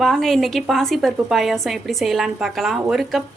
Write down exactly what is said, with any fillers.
வாங்க இன்றைக்கி பாசிப்பருப்பு பாயாசம் எப்படி செய்யலான்னு பார்க்கலாம். ஒரு கப்